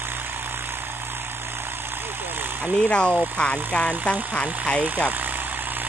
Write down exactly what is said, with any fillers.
อันนี้เราผ่านการตั้งฐานไถกับ